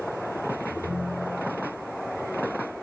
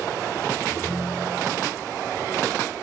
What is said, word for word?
(no speech)